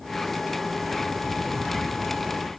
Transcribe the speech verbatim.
(no speech)